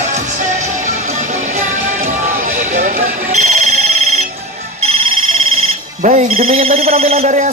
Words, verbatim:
Baik, demikian tadi penampilan dari